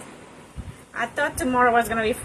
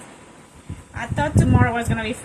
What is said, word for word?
I thought tomorrow was gonna be